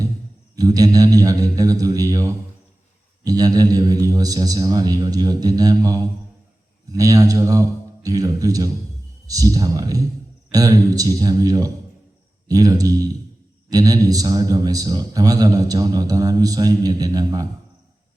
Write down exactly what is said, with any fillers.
လူတင်တန်းနေရာလေတက္ကသိုလ်တွေရောပညာတတ် level တွေရောဆရာဆရာမတွေရောဒီလိုတင်တန်းပေါင်းနှစ်ရာကျော်လောက်ဒီလိုတွေ့ကြုံရှိထားပါတယ်အဲ့ဒါတွေကိုခြေခံပြီးတော့ဒီလိုဒီတင်တန်းတွေဆောင်ရွက်တော့မယ်ဆိုတော့ဓမ္မသာလကျောင်းတော်တာနာပြုစွမ်းရည်မြင့်တင်တန်းမှာ